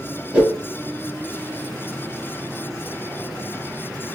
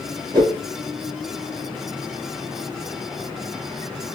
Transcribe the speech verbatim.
(no speech)